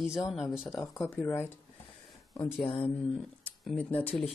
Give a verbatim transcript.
Deezer, aber es hat auch Copyright. Und ja, ähm, mit natürlich